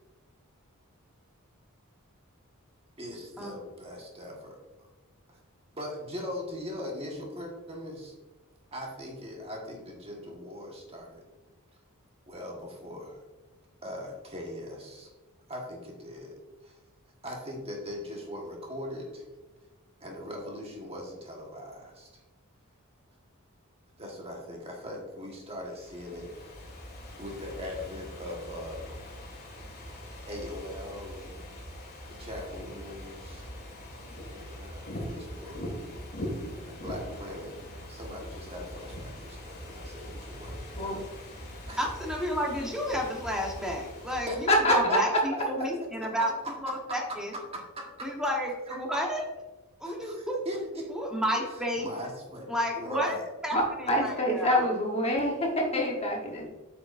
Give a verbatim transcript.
It's the um, best ever. But Joe, to your initial premise, I think it. I think the Gentle Wars started well before uh, K S. I think it did. I think that they just weren't recorded, and the revolution wasn't televised. That's what I think. I think we started seeing it with the advent of uh, A O L, the chat rooms, Black Planet. Somebody just had a flashback. Well, I'm sitting up here like, did you have the flashback? Like, you can go Black people meet in about two more seconds. It's like, what? MySpace. MySpace. Like, what's happening? MySpace, right that was way back in the